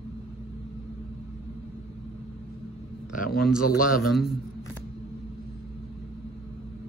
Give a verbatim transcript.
That one's eleven.